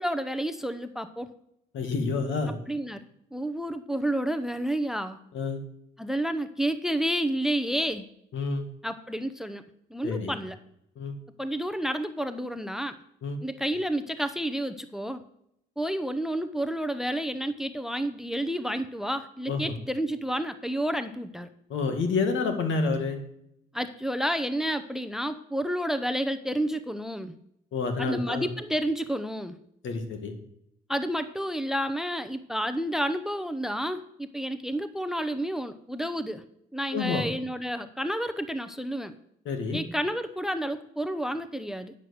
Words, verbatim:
பொருளோட விலைய சொல்லு பாப்போம்." ஐய்யய்யோ! ஆ. அப்டின்னாரு. ஒவ்வொரு பொருளோட விலையா? அ. அதெல்லாம் நான் கேட்கவே இல்லையே! ம். அப்டின்னு சொன்னேன். ஒண்ணும் சரி. பண்ணல. ம். கொஞ்சம் தூரம் நடந்து போற தூரம் தான். ம். இந்த கையில மிச்ச காசையும் இதையும் வச்சுக்கோ. போய் ஒண்ணு ஒண்ணு பொருளோட விலை என்னன்னு கேட்டு வாங்கிட்டு எழுதி வாங்கிட்டு வா. இல்ல ஓஹோ! கேட்டு தெரிஞ்சுட்டு வான்னு கையோட அனுப்பி விட்டாரு. ஓ! இது எதனால பண்ணாரு அவரு? ஆக்சுவலா என்ன அப்டின்னா, பொருளோட விலைகள் தெரிஞ்சுக்கணும். ஓ! அந்த அதனால தான். மதிப்பு தெரிஞ்சுக்கணும். சரி, சரி. அது மட்டும் இல்லாம, இப்ப அந்த அனுபவம் தான், இப்ப எனக்கு எங்க போனாலுமே ஒ உதவுது. நான் எங்க ஓஹோ! என்னோட கணவர்கிட்ட நான் சொல்லுவேன். சரி. என் கணவருக்கு கூட அந்த அளவுக்கு பொருள் வாங்க தெரியாது.